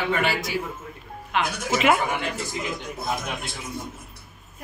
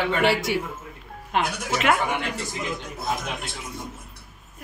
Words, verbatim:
याची हां कुठला